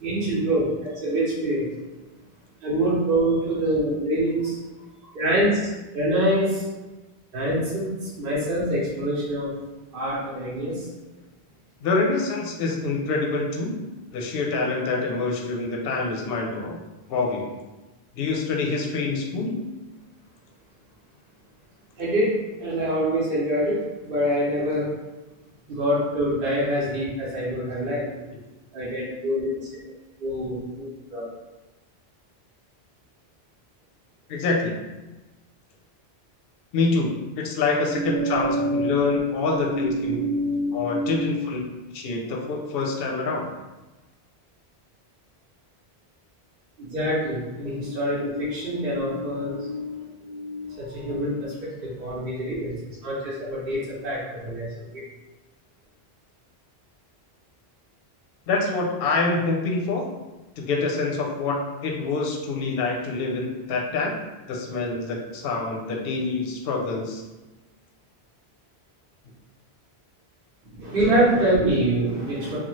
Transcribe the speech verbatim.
Ancient road, that's a rich period, and more prone to the various grants, Renaissance, Renaissance exploration of art and ideas. The Renaissance is incredible too. The sheer talent that emerged during the time is mind boggling. Do you study history in school? I did, and I always enjoyed it, but I never got to dive as deep as I would have liked. I get bored into go Exactly. Me too. It's like a second chance to learn all the things you or didn't fully appreciate the fir- first time around. exactly. And historical fiction can offer such a human perspective on major events. It's not just about dates or facts, but the lives of people. That's what I'm hoping for, to get a sense of what it was truly like to live in that time. The smells, the sound, the daily struggles. You'll have to tell me which one